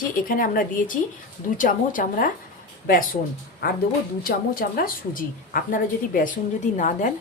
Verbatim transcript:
এখানে আমরা দিয়েছি দু চামচ আমরা বেসন আর দেবো দু চামচ আমরা সুজি। আপনারা যদি বেসন যদি না দেন